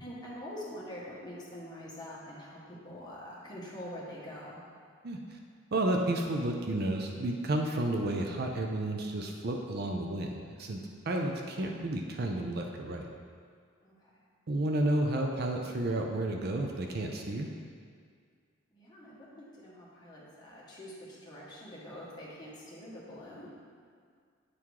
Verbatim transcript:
And I've always wondered what makes them rise up and how people uh, control where they go. Well, that peaceful look you notice it comes from the way hot air balloons just float along the wind, since pilots can't really turn them left or right. Want to know how pilots figure out where to go if they can't see it? Yeah, I would like to know how pilots uh, choose which direction to go if they can't steer the balloon.